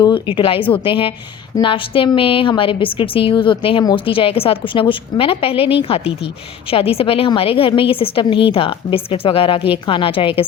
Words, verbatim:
Utilise होते हैं। नाश्ते में हमारे बिस्किट्स ही यूज़ होते हैं मोस्टली, चाय के साथ कुछ ना कुछ। मैं ना पहले नहीं खाती थी, शादी से पहले हमारे घर में ये सिस्टम नहीं था बिस्किट्स वगैरह की खाना चाय के